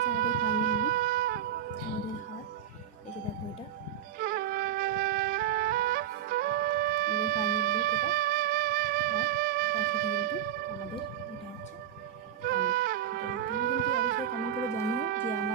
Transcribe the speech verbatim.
আমাদের final look আমাদের হার, এই যে দেখো এটা আমাদের ফাইনাল লুক এটা, আর তার সাথে কিন্তু আমাদের এটা হচ্ছে। তুমি কিন্তু অবশ্যই কমেন্ট করে জানিও যে আমার